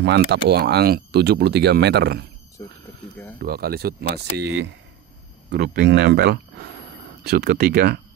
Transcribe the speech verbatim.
Mantap uang tujuh puluh tiga meter. Shoot ketiga. Dua kali shoot masih grouping nempel. Shoot ketiga.